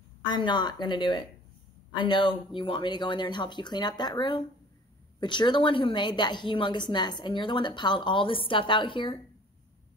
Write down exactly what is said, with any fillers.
I'm not gonna do it. I know you want me to go in there and help you clean up that room, but you're the one who made that humongous mess, and you're the one that piled all this stuff out here.